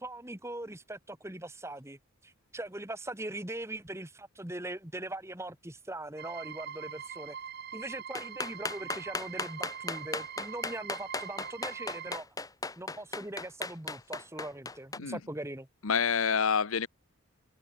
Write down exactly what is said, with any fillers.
comico rispetto a quelli passati. Cioè, quelli passati ridevi per il fatto delle, delle varie morti strane, no? Riguardo le persone. Invece qua ridevi proprio perché c'erano delle battute. Non mi hanno fatto tanto piacere, però non posso dire che è stato brutto, assolutamente. Un mm. sacco carino. Ma è, avviene